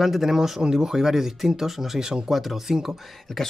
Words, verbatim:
Tenemos un dibujo y varios distintos, no sé si son cuatro o cinco. El caso